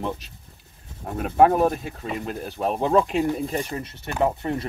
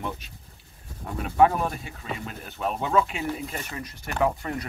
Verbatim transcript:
much. I'm going to bang a load of hickory in with it as well. We're rocking, in case you're interested, about three hundred